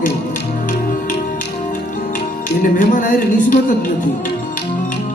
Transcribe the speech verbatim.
એટલે મહેમાન આયરે નિસ્બત જ નથી.